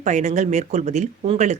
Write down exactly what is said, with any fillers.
பயணங்கள் மேற்கொள்வதில் உங்களுக்கு